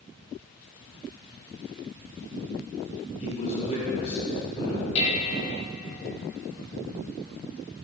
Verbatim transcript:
He was a witness.